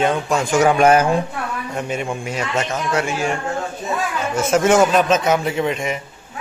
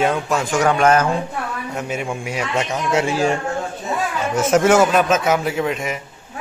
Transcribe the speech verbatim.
पाँच सौ ग्राम लाया हूँ। मेरी मम्मी है अपना काम कर रही है, सभी लोग अपना अपना काम लेके बैठे हैं।